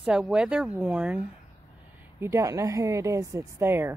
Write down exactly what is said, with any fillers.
So weather worn, you don't know who it is that's there.